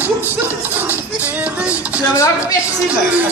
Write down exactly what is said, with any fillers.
Você vai dar uma pertinho,